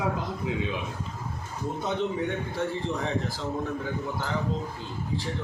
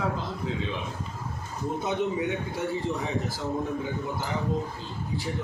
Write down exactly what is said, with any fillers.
कहाँ रहने वाले? वो का जो मेरे पिताजी जो है, जैसा उन्होंने मेरे को बताया, वो पीछे जो